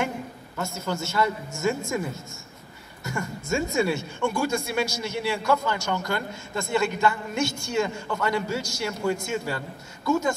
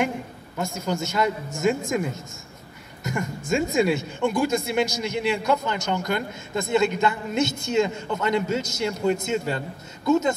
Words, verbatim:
was sie von sich halten, sind sie nicht. Sind sie nicht. Und gut, dass die Menschen nicht in ihren Kopf reinschauen können, dass ihre Gedanken nicht hier auf einem Bildschirm projiziert werden. Gut, dass